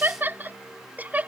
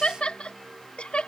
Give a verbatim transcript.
(no speech)